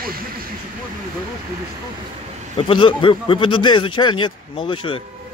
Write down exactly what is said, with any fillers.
Вы ПДД изучали, нет, молодой человек?